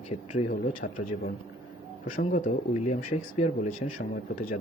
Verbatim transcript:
ক্ষেত্রই হলো ছাত্রজীবন। প্রসঙ্গত, William Shakespeare বলেছেন, সময়ের প্রতি